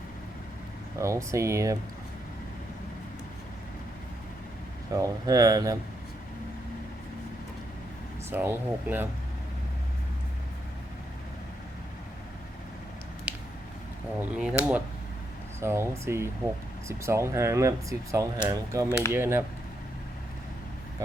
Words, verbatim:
สองสี่ครับสองห้านะครับสองหกนะครับมีทั้งหมดสองสี่หกสิบสองหางนะครับสิบสองหางก็ไม่เยอะนะครับ